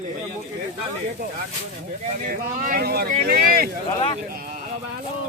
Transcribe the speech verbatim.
બેતાલીસ ચારસો ને બેતાલીસ